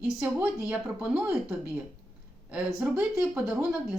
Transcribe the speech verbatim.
І сьогодні я пропоную тобі зробити подарунок для